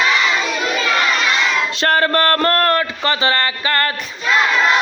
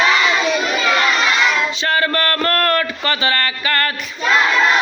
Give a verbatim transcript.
সর্বমোট কত রাকাত?